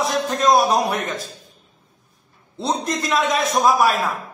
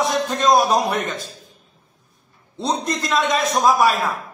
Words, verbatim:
থেকেও অধম হয়ে গেছে। উর্দি তিনার গায়ে শোভা পায় না।